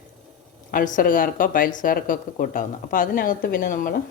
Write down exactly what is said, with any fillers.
അൾസറുകാർക്കോ പൈൽസുകാർക്കോ ഒക്കെ കൂട്ടാവുന്ന. അപ്പോൾ അതിനകത്ത് പിന്നെ നമ്മൾ